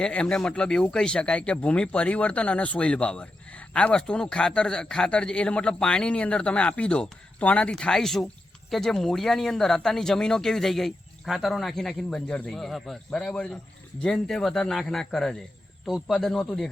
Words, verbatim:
એમને મતલબ એવું કહી શકાય કે ભૂમિ પરિવર્તન અને સોઇલ પાવર આ વસ્તુનું ખાતર ખાતર એટલે મતલબ પાણીની અંદર તમે આપી દો તો આનાથી થાય શું કે જે મૂળિયાની અંદર અત્યારની જમીનો કેવી થઈ ગઈ ખાતરો નાખી નાખીને બંજર થઈ ગઈ બરાબર છે જેમ તે વધારે નાખ નાખ કરે છે તો ઉત્પાદન નહોતું દેખાતું